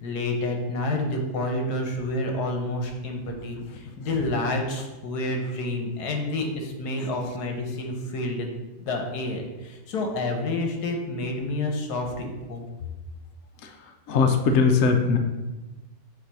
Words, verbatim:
Late at night, the corridors were almost empty. The lights were dim, and the smell of medicine filled the air. So every step made me a soft echo. Hospitals are